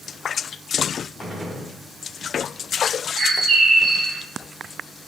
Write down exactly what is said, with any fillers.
(no speech)